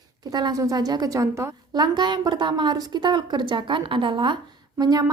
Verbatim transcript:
Kita langsung saja ke contoh. Langkah yang pertama harus kita kerjakan adalah menyamakan